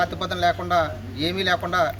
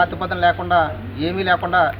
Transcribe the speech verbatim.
రాతిపతం లేకుండా ఏమీ లేకుండా